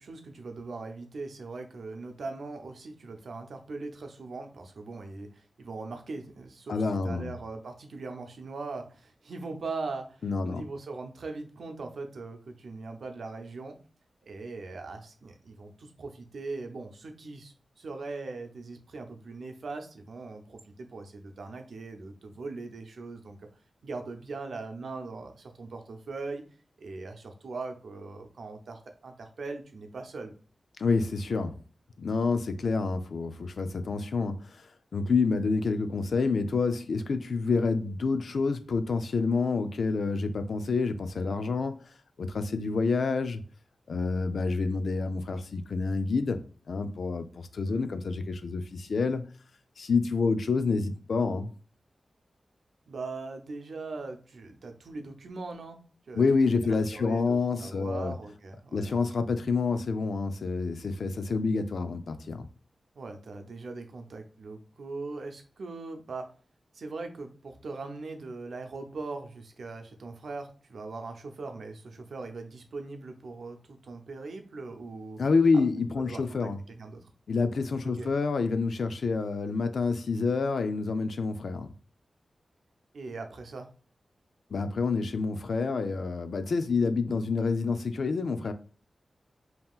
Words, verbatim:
chose que tu vas devoir éviter. C'est vrai que notamment aussi tu vas te faire interpeller très souvent parce que bon, ils, ils vont remarquer, Ah sauf si tu as ben, l'air euh, particulièrement chinois, ils vont pas, non, ils non. vont se rendre très vite compte en fait euh, que tu ne viens pas de la région et euh, à ce- ils vont tous profiter. Et bon, ceux qui s- seraient des esprits un peu plus néfastes, ils vont en profiter pour essayer de t'arnaquer, de te voler des choses. Donc euh, garde bien la main dans- sur ton portefeuille et assure-toi que quand on t'interpelle, tu n'es pas seul. Oui, c'est sûr. Non, c'est clair, hein, faut faut que je fasse attention, hein. Donc lui, il m'a donné quelques conseils, mais toi, est-ce est-ce que tu verrais d'autres choses potentiellement auxquelles, heu, j'ai pas pensé? J'ai pensé à l'argent, au tracé du voyage, heu, bah, je vais demander à mon frère s'il connaît un guide, hein, pour, heu, pour cette zone, comme ça j'ai quelque chose d'officiel. Si tu vois autre chose, n'hésite pas, hein. Bah déjà, tu as tous les documents, non? Tu as Oui, tout oui, est j'ai fait déjà assuré, donc faut l'assurance, heu, savoir, ok, ouais. l'assurance rapatriement, c'est bon, hein, c'est c'est fait, ça c'est obligatoire avant de partir, hein. Ouais, tu as déjà des contacts locaux. Est-ce que, bah, c'est vrai que pour te ramener de l'aéroport jusqu'à chez ton frère, tu vas avoir un chauffeur, mais ce chauffeur, il va être disponible pour euh, tout ton périple ou Ah oui, oui, ah, il tu vas prend le devoir chauffeur. contacter quelqu'un d'autre? Il a appelé son Ok. chauffeur, il va nous chercher, heu, le matin à six heures et il nous emmène chez mon frère. Et après ça? Bah, après on est chez mon frère et heu, bah, tu sais, il habite dans une résidence sécurisée mon frère.